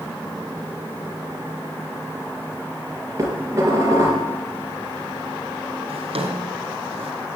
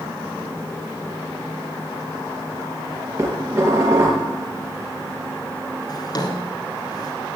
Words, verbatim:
(no speech)